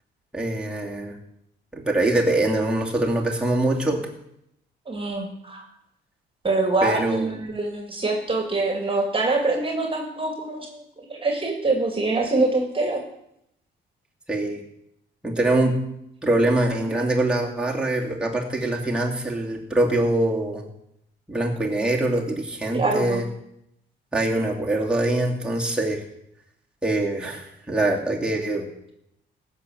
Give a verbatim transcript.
Eh, pero ahí depende, ¿no? Nosotros no pesamos mucho, Mm, pero pero igual siento que no están aprendiendo tampoco como la gente, pues siguen haciendo tonteras. sí, tenemos un problema bien grande con las barras, eh, aparte que la financia el propio Blanco y Negro, los Claro, pues. dirigentes, hay un acuerdo ahí, entonces eh, la verdad que